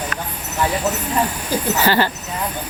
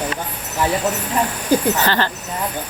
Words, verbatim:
Kaya ko rin yan.